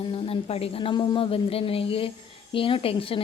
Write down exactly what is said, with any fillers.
ನಾನು ನನ್ನ ಪಾಡಿಗೆ ನಮ್ಮಮ್ಮ ಬಂದರೆ ನನಗೆ ಏನೂ ಟೆನ್ಷನ್